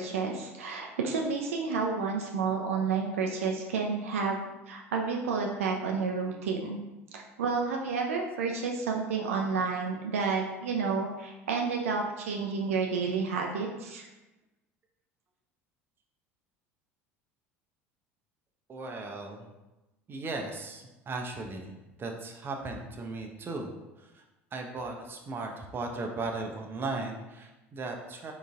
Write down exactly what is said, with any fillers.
purchase. It's amazing how one small online purchase can have a ripple effect on your routine. Well, have you ever purchased something online that, you know, ended up changing your daily habits? Yes, actually, that's happened to me too. I bought a smart water bottle online that tracked